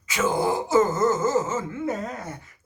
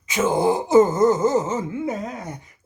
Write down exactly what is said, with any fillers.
좋네.